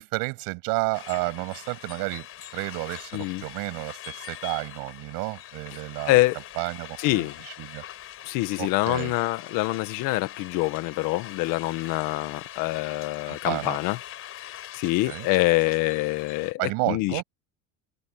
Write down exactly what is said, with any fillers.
differenze già a nonostante magari credo avessero Mh. più o meno la stessa età i nonni, no, ehm, della Ehm, campagna con quella in sì. Sicilia. Sì, sì, sì, la Okay. nonna la nonna siciliana era più giovane però della nonna, ehm, Campana? campana. Sì, Okay. ehm, Ma di e quindi dic molto?